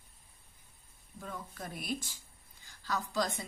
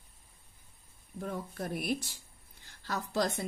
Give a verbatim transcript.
brokerage, half percent